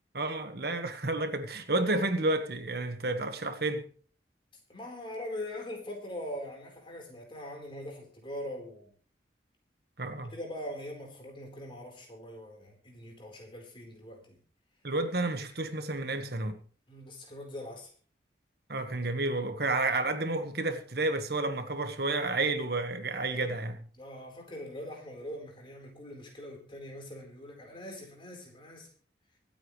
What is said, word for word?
اه لا الله كده. لو انت فين دلوقتي يعني، انت ما بتعرفش رايح فين؟ ما عربي اخر فتره يعني، اخر حاجه سمعتها عنه ان هو دخل تجاره، اه وبعد آه. كده بقى ايام ما اتخرجنا وكده ما اعرفش والله هو يعني ايه دنيته او شغال فين دلوقتي. الواد ده انا ما شفتوش مثلا من ايام ثانوي. بس كان واد زي العسل. اه كان جميل والله، وكان على على قد ما هو كان كده في ابتدائي، بس هو لما كبر شويه عيل وبقى عيل جدع يعني. اه فاكر الواد احمد رضا لما كان يعمل كل مشكله والتانيه مثلا يقول لك انا اسف انا اسف انا اسف.